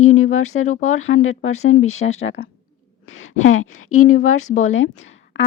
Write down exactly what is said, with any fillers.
ইউনিভার্সের উপর hundred percent বিশ্বাস রাখা। হ্যাঁ, ইউনিভার্স বলে